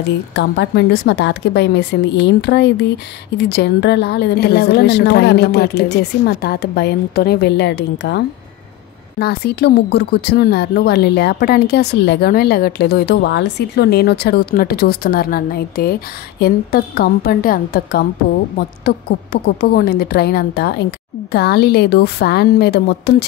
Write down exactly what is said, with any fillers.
అది కంపార్ట్మెంట్ చూసి మా తాతకి భయం వేసింది. ఏంట్రా ఇది ఇది జనరలా లేదంటే చేసి మా తాత భయంతోనే వెళ్ళాడు. ఇంకా నా సీట్లో ముగ్గురు కూర్చుని ఉన్నారు. వాళ్ళని లేపడానికి అసలు లెగనే లెగట్లేదు. ఏదో వాళ్ళ సీట్లో నేను వచ్చి అడుగుతున్నట్టు చూస్తున్నారు నన్ను. అయితే ఎంత కంపు అంటే అంత కంపు, మొత్తం కుప్ప కుప్పగా ఉండింది ట్రైన్ అంతా. ఇంకా గాలి లేదు, ఫ్యాన్ మీద మొత్తం